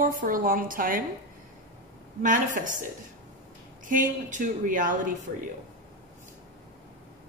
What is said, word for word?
for a long time manifested, came to reality for you.